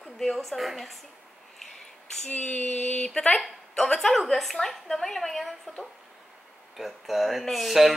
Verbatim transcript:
Coup de déo, ça va, merci. Puis peut-être, on va-tu aller au Gosselin demain, le magasin de photos? Peut-être. Mais...